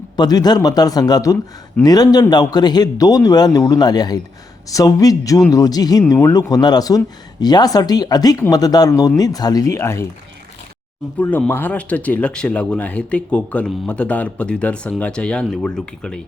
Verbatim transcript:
पदवीधर मतदारसंघातून निरंजन डावकरे हे दोन वेळा निवडून आले आहेत. सव्वीस जून रोजी ही निवडणूक होणार असून यासाठी अधिक मतदार नोंदणी झालेली आहे. संपूर्ण महाराष्ट्राचे लक्ष लागून आहे ते कोकण मतदार पदवीधर संघाच्या या निवडणुकीकडे.